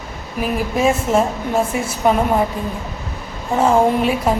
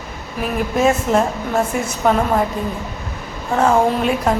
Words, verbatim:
நீங்கள் பேசலை, மெசேஜ் பண்ண மாட்டீங்க. ஆனால் அவங்களே கண்